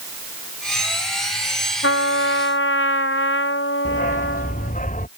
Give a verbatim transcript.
(no speech)